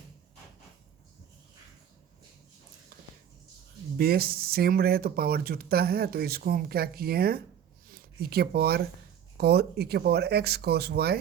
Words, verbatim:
base same रहे तो power जुटता है, तो इसको हम क्या किए हैं, ई के पावर कॉस ई के पावर एक्स कॉस वाई